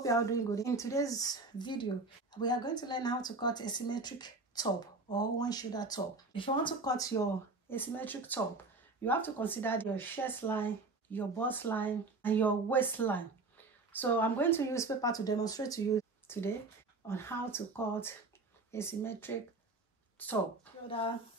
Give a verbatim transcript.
You are doing good. In today's video, we are going to learn how to cut a symmetric top or one shoulder top. If you want to cut your asymmetric top, you have to consider your chest line, your bust line, and your waistline. So I'm going to use paper to demonstrate to you today on how to cut a symmetric top. Shoulder